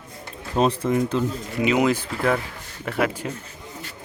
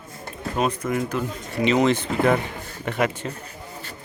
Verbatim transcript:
সমস্ত কিন্তু new speaker দেখাচ্ছে।